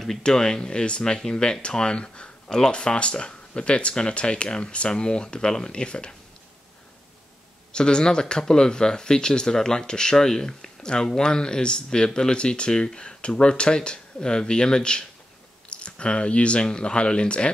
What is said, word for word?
to be doing is making that time a lot faster, but that's going to take um, some more development effort. So there's another couple of uh, features that I'd like to show you. Uh, one is the ability to, to rotate uh, the image uh, using the HoloLens app.